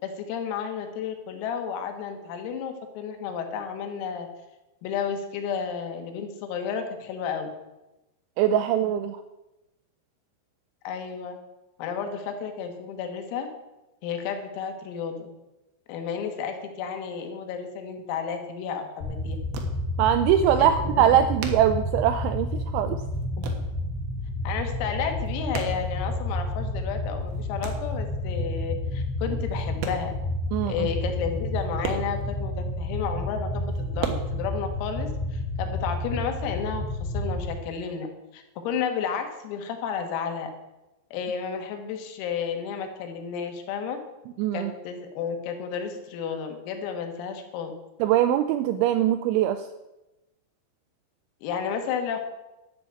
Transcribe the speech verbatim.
بس كان معانا الماتيريال كلها وقعدنا اتعلمنا، وفاكره ان احنا وقتها عملنا بلاوز كده لبنت صغيره كانت حلوه قوي. ايه ده حلو ده. ايوه، وانا برضو فاكره كان في مدرسه، هي كانت بتاعت رياضه، بما اني سالتك يعني ايه المدرسه اللي انت اتعلقتي بيها او حبيتيها. ما عنديش والله حد اتعلقت بيه قوي بصراحه، يعني مفيش خالص. انا مش اتعلقت بيها يعني، انا اصلا ما اعرفهاش دلوقتي او مفيش علاقه، بس كنت بحبها. امم كانت لذيذه معانا، وكانت متفهمه، عمرها ما كانت بتضرب- بتضربنا خالص. كانت بتعاقبنا مثلا انها بتخاصمنا مش هتكلمنا، فكنا بالعكس بنخاف على زعلها. إيه، ما بنحبش إيه، ان هي ما تكلمناش، فاهمه. امم كانت آه، كانت مدرسه رياضه بجد، ما بنساهاش خالص. طب وهي ممكن تتضايق منكم ليه اصلا؟ يعني مثلا